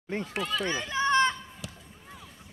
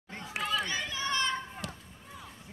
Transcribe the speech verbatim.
Links voor spelen.